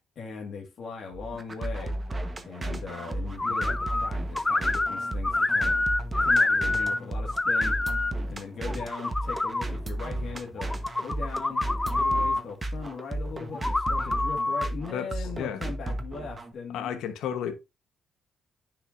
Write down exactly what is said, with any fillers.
and they fly a long way, and, uh, and you really have to practice how to get these things to kind of come out of your hand with a lot of spin, and then go down, take a look. If you're right-handed, they'll go down a little ways, they'll turn right a little bit, they'll start to drift right, and That's, then they'll yeah. come back left. And I, I can totally